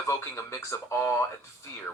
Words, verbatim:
evoking a mix of awe and fear